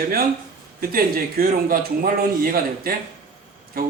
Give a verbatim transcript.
되면 그때 이제 교회론과 종말론이 이해가 될 때 결국